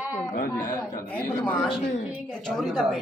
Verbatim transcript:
ਇਹ ਬਦਮਾਸ਼ ਚੋਰੀ ਦਾ